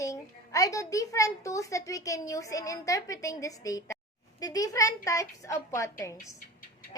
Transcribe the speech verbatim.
are the different tools that we can use in interpreting this data. The different types of patterns.